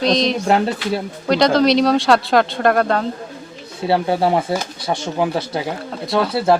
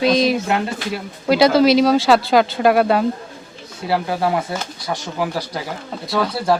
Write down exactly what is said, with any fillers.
ওইটা তো মিনিমাম সাতশো আটশো টাকা দাম। সিরামটার দাম আছে সাতশো পঞ্চাশ টাকা। এটা হচ্ছে